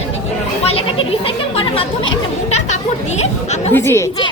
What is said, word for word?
ময়লাটাকে recycle করার মাধ্যমে একটা মোটা কাপড় দিয়ে আমরা ভিজিয়ে